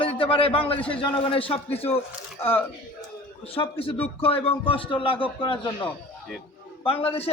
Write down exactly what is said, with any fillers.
দিতে পারে বাংলাদেশের জনগণের সবকিছু সবকিছু দুঃখ এবং কষ্ট লাঘব করার জন্য। বাংলাদেশে